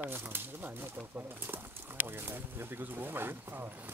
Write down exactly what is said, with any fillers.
Cái này nó to con. Ồ, vậy này, vậy thì cứ dùng uống vậy.